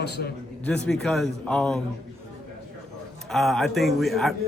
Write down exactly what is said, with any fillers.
Just because um, uh, I think we. I,